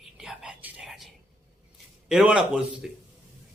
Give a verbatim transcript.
India match জিতে গেছে, এরকম একটা পরিস্থিতি।